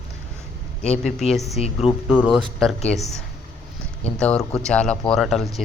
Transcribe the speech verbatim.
APPSC group two roster case ఇంతవరకు చాలా పోరాటాలు చేసి